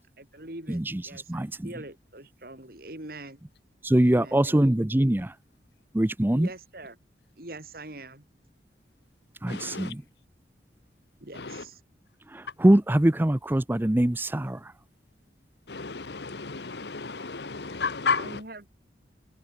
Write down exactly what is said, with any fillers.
I believe it. in Jesus' Yes, I mighty feel name. it so strongly. Amen. So you are Amen. also in Virginia, Richmond. Yes, sir. Yes, I am. I see. Yes. Who have you come across by the name Sarah? I have